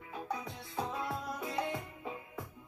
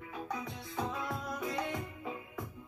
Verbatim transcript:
(no speech)